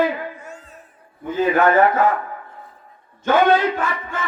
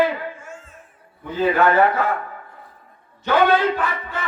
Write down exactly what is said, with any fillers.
मुझे राजा का जो मेरी बात का